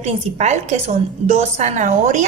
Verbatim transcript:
principal, que son dos zanahorias,